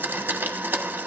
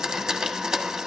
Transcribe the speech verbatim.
(no speech)